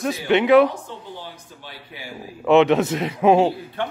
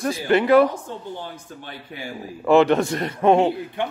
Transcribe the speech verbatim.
Is this bingo? Also belongs to Mike Hanley. Oh, does it? Oh.